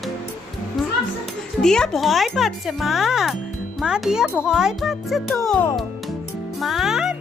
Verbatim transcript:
দিয়া ভয় পাচ্ছে মা মা দিয়া ভয় পাচ্ছে তো মা